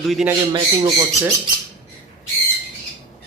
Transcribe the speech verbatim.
দুই দিন আগে ম্যাচিংও করছে।